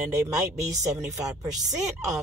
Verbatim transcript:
and they might be seventy-five percent off